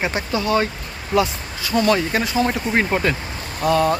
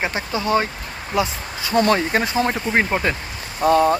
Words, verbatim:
থাকতে হয়, প্লাস সময়, এখানে সময়টা খুবই ইম্পর্টেন্ট।